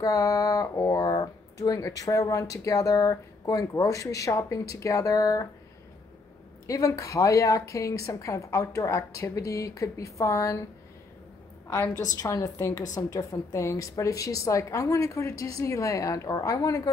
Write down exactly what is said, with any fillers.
or doing a trail run together, going grocery shopping together, even kayaking, some kind of outdoor activity could be fun. I'm just trying to think of some different things. But if she's like, I want to go to Disneyland, or I want to go